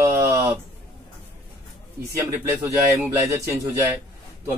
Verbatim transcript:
ECM replace हो जाए, immobiliser change हो जाए, तो